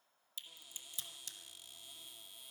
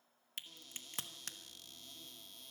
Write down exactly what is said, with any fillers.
(no speech)